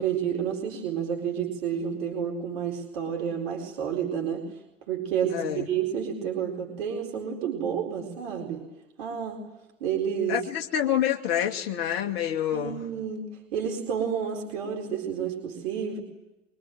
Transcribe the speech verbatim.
acredito, eu não assisti, mas acredito que seja um terror com uma história mais sólida, né? Porque as É. experiências de terror que eu tenho são muito bobas, sabe? Ah, É eles, aquele terror meio trash, né? Meio. sim, eles tomam as piores decisões possíveis.